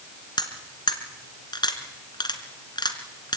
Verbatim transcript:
(no speech)